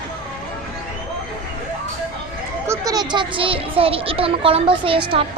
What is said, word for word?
குக்கரை வச்சாச்சு. சரி, இப்போ நம்ம குழம்பு செய்ய ஸ்டார்ட்